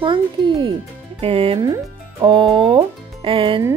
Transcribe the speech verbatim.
monkey. M O N